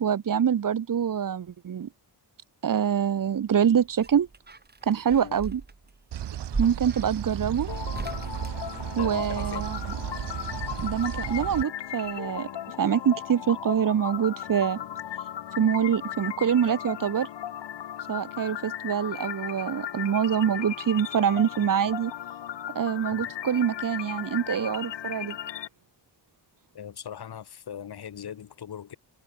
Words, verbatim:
هو بيعمل برضو جريلد تشيكن، كان حلو قوي، ممكن تبقى تجربه. و ده مكان ده موجود في في اماكن كتير في القاهره، موجود في في مول في كل المولات يعتبر، سواء كايرو فيستيفال او الماظة، موجود فيه فرع منه في المعادي، موجود في كل مكان. يعني انت ايه اقرب فرع ليك؟ بصراحة أنا في ناحية زايد أكتوبر وكده.